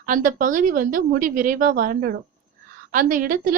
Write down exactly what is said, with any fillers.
அந்த பகுதி வந்து முடி விரைவா வறண்டுடும். அந்த இடத்துல